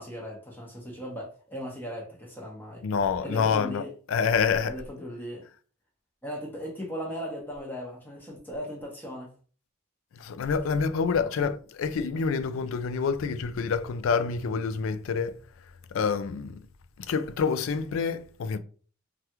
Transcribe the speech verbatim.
sigaretta, cioè nel senso dice vabbè, è una sigaretta, che sarà mai? No, no, no. Lì, eh. È proprio lì. È, la, è tipo la mela di Adamo ed Eva, cioè nel senso è la tentazione. La mia, la mia paura, cioè, è che io mi rendo conto che ogni volta che cerco di raccontarmi che voglio smettere, um, cioè, trovo sempre, ovviamente,